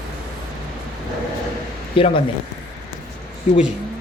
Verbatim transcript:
얘랑 같네. 이거지.